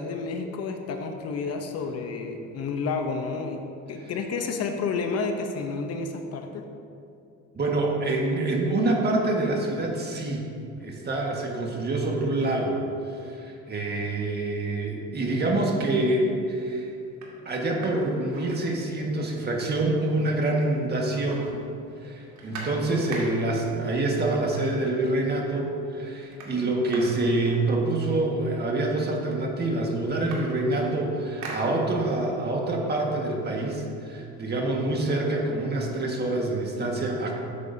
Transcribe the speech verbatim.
de México está construida sobre un lago, ¿no? ¿Qué- ¿Crees que ese sea el problema de que se inunden esas partes? Bueno, en, en una parte de la ciudad sí, está, se construyó sobre un lago. Eh, y digamos que allá por mil seiscientos y fracción hubo una gran inundación. Entonces, eh, las- ahí estaba la sede del virreinato y lo que se propuso, eh, había dos alternativas: mudar el virreinato a, otro, a, a otra parte del país, digamos muy cerca, como unas tres horas de distancia, a